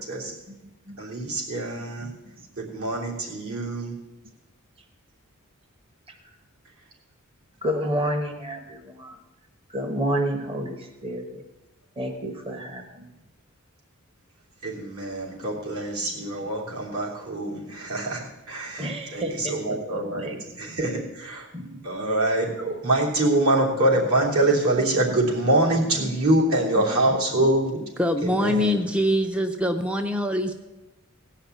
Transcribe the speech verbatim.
Princess Alicia, good morning to you. Good morning, everyone. Good morning, Holy Spirit. Thank you for having me. Amen. God bless you. Welcome back home. Thank you so much. All right. Mighty woman of God, Evangelist Felicia, good morning to you and your household. Good morning, Amen. Jesus. Good morning, Holy Spirit.